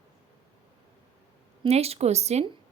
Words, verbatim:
Next question.